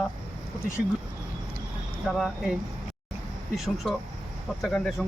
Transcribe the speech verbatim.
অতি শীঘ্র যারা এই নৃশংস হত্যাকাণ্ডের